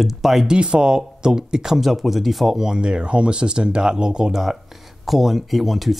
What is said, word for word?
By default, the, it comes up with a default one there, home assistant dot local dot colon eight one two three.